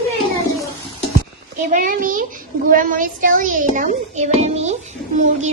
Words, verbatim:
এবার আমি গুঁড়া মরিচটাও দিয়ে দিলাম। এবার আমি মুরগির